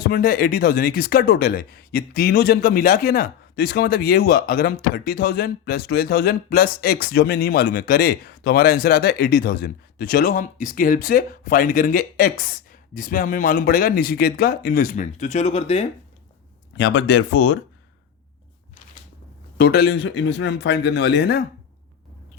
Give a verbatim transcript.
Investment है eighty thousand, ये किसका टोटल है? ये तीनों जन का मिला के ना, तो इसका मतलब ये हुआ अगर हम thirty thousand plus twelve thousand plus x जो हमें नहीं मालूम है करे तो हमारा आंसर आता है एटी थाउजेंड। तो चलो हम इसकी हेल्प से फाइंड करेंगे एक्स, जिसमें हमें मालूम पड़ेगा निशिकेत का इन्वेस्टमेंट। तो चलो करते हैं यहां पर, देयरफॉर टोटल इन्वेस्टमेंट हम फाइंड करने वाले हैं ना,